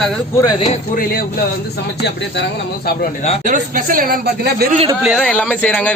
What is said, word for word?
கூரை கூரையிலேயே உள்ள வந்து சமைச்சு அப்படியே தராங்க, நம்ம சாப்பிட வேண்டியதான். இதோட ஸ்பெஷல் என்னன்னு பாத்தீங்கன்னா வெறுகடுப்புலயே தான் எல்லாமே செய்யறாங்க.